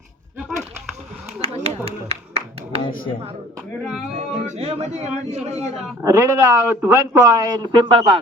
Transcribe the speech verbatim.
Red out one point simple Bagh.